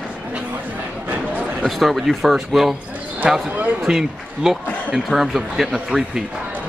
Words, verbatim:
Let's start with you first, Will. How's the team look in terms of getting a three-peat?